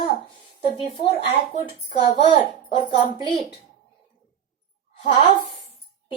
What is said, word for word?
So before I could cover or complete half